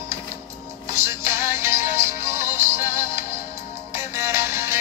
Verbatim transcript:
Los detalles, las cosas que me harán